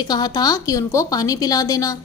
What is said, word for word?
कहा था कि उनको पानी पिला देना।